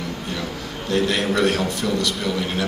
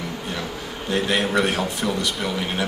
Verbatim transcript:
You know, they, they really helped fill this building and